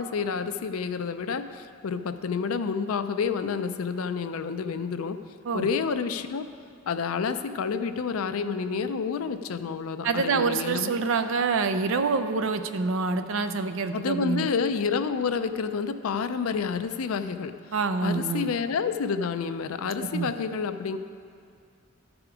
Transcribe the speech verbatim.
செய்கிற அரிசி வேகிறத விட ஒரு பத்து நிமிடம் முன்பாகவே வந்து அந்த சிறுதானியங்கள் வந்து வெந்துடும். ஒரே ஒரு விஷயம், அதை அலசி கழுவிட்டு ஒரு அரை மணி நேரம் ஊற வச்சிடணும், அவ்வளோதான். அதுதான் ஒரு சிலர் சொல்கிறாங்க இரவு ஊற வச்சிடணும் அடுத்த நாள் சமைக்கிறது. அது வந்து இரவு ஊற வைக்கிறது வந்து பாரம்பரிய அரிசி வகைகள். அரிசி வேற சிறுதானியம் வேற. அரிசி வகைகள் அப்படி